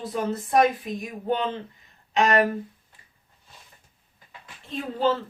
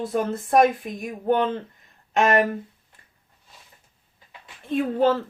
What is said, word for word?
on the sofa, you want um, you want